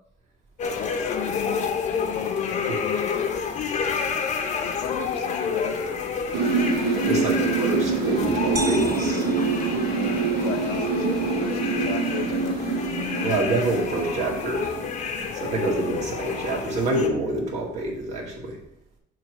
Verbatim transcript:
It's like the first yeah, definitely the first chapter. So I think it was even the second chapter. So it might be more than twelve pages actually.